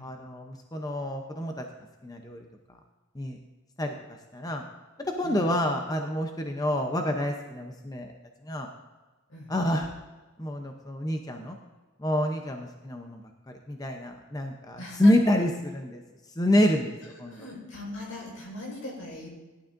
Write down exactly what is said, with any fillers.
あの、息子の子供たちの好きな料理とかにしたりとかしたら、また今度は、あの、もう一人の我が大好きな娘たちが、うん。ああ、もう、の、そのお兄ちゃんの、もうお兄ちゃんの好きなものばっかりみたいな、なんか拗ねたりするんです。拗ねるんですよ、今度。たまだたまにだから